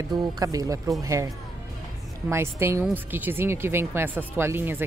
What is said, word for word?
do cabelo, é pro hair. Mas tem uns kitzinho que vem com essas toalhinhas aqui.